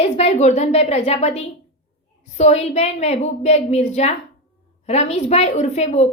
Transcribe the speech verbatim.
ભાઈ ગોરધનભાઈ પ્રજાપતિ, સોહિલબેન મહેબૂબબેગ મિર્જા, રમીશભાઈ ઉર્ફે બોપ